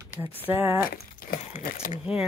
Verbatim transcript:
That's that. That's in here.